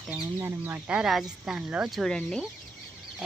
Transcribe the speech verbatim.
అయిందనమాట రాజస్థాన్లో చూడండి